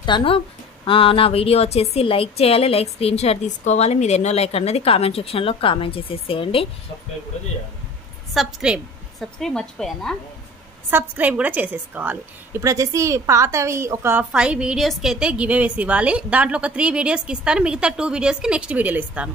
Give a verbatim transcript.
చెప్తాను. నా వీడియో వచ్చేసి లైక్ చేయాలి, లైక్ స్క్రీన్ షాట్ తీసుకోవాలి. మీరు ఎన్నో లైక్ అన్నది కామెంట్ సెక్షన్లో కామెంట్ చేసేసేయండి. సబ్స్క్రైబ్ సబ్స్క్రైబ్ మర్చిపోయానా, సబ్స్క్రైబ్ కూడా చేసేసుకోవాలి. ఇప్పుడు వచ్చేసి పాతవి ఒక ఫైవ్ వీడియోస్కి అయితే గివ్ అవేస్ ఇవ్వాలి. దాంట్లో ఒక త్రీ వీడియోస్కి ఇస్తాను, మిగతా టూ వీడియోస్కి నెక్స్ట్ వీడియోలో ఇస్తాను.